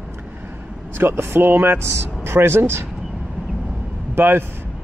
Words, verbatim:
It's got the floor mats present, both